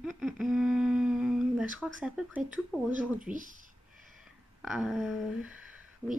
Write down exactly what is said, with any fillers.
Mmh, bah, je crois que c'est à peu près tout pour aujourd'hui. Euh, oui,